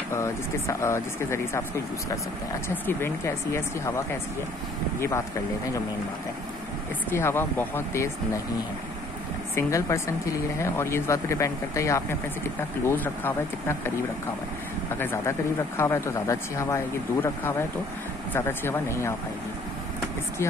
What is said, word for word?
जिसके जिसके ज़रिए से आप इसको यूज़ कर सकते हैं। अच्छा, इसकी विंड कैसी है, इसकी हवा कैसी है, ये बात कर लेते हैं जो मेन बात है। इसकी हवा बहुत तेज़ नहीं है, सिंगल पर्सन के लिए है और ये इस बात पर डिपेंड करता है आपने अपने से कितना क्लोज रखा हुआ है, कितना करीब रखा हुआ है। अगर ज़्यादा करीब रखा हुआ है तो ज़्यादा अच्छी हवा आएगी, दूर रखा हुआ है तो ज़्यादा अच्छी हवा नहीं आ पाएगी। इसकी